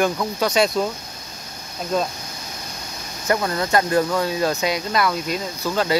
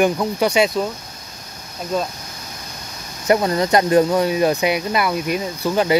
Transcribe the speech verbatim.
Đường không cho xe xuống anh cơ ạ. Chắc mà nó chặn đường thôi, giờ xe cứ nào như thế xuống đoạn đấy.